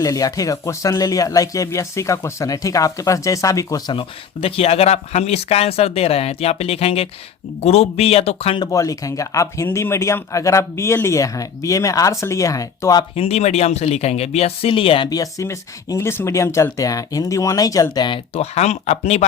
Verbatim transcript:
ले लिया, ठीक है, क्वेश्चन ले लिया, लाइक ये बीएससी का क्वेश्चन है, ठीक है, आपके पास जैसा भी क्वेश्चन हो। तो देखिए अगर आप हम इसका आंसर दे रहे हैं तो यहाँ पे लिखेंगे ग्रुप बी या तो खंड ब लिखेंगे। आप हिंदी मीडियम अगर आप बीए लिए हैं, बीए में आर्ट्स लिए हैं तो आप हिंदी मीडियम से लिखेंगे। बीएससी लिए हैं, बीएससी में इंग्लिश मीडियम चलते हैं, हिंदी वहाँ नहीं चलते हैं, तो हम अपनी